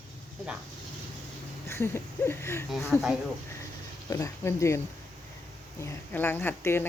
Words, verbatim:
ไม่ได้ให้หาไปลูกเพิ่นน่ะเพิ่นยืนนี่ค่ะกำลังหัดตื่น